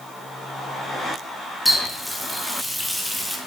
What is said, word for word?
(no speech)